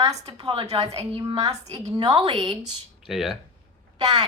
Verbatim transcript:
must apologize and you must acknowledge yeah, yeah. that